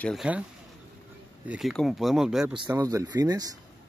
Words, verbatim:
Chelja. Y aquí, como podemos ver, pues están los delfines.